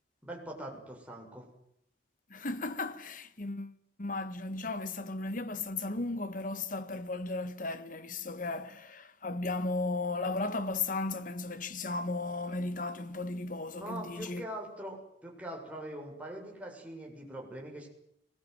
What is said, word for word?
Bel po' tanto stanco. Immagino, diciamo che è stato un lunedì abbastanza lungo, però sta per volgere al termine, visto che abbiamo lavorato abbastanza, penso che ci siamo meritati un po' di riposo, che No, più che dici? altro, più che altro avevo un paio di casini e di problemi che